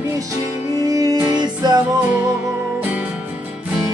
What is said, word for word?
寂しさも